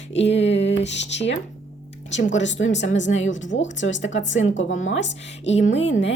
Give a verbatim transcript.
І ще чим користуємося ми з нею вдвох, це ось така цинкова мазь, і ми не